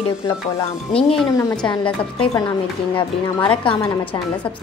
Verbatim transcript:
வீடியோக்குள்ள போலாம். நீங்க இன்னும் நம்ம சேனலை சப்ஸ்கிரைப் பண்ணாம இருக்கீங்க அப்படினா மறக்காம நம்ம சேனலை சப்ஸ்கிரைப்